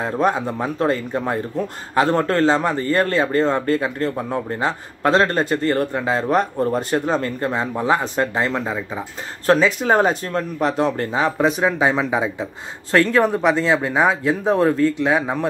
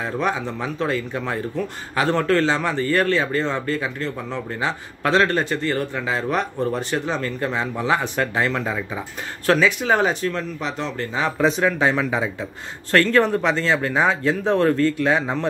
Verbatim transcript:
ரூபாய் அந்த மந்தோட இன்கமாக இருக்கும். அது மட்டும் இல்லாமல் அந்த இயர்லி அப்படியே அப்படியே கண்டினியூ பண்ணோம் அப்படின்னா பதினெட்டு லட்சத்தி எழுபத்தி ரெண்டாயிரம் ரூபாய் ஒரு வருஷத்தில் நம்ம இன்கம் ஏர்ன் பண்ணலாம் அஸ் அ டைமண்ட் டைரக்டராக. ஸோ நெக்ஸ்ட் லெவல் அச்சீவ்மெண்ட் பார்த்தோம் அப்படின்னா பிரசிடென்ட் டைமண்ட் டைரக்டர். ஸோ இங்கே வந்து பார்த்தீங்க அப்படின்னா எந்த ஒரு வீக்கில் நம்ம